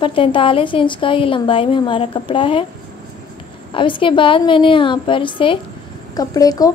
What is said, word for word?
पर तैंतालीस इंच का ये लंबाई में हमारा कपड़ा है। अब इसके बाद मैंने यहाँ पर से कपड़े को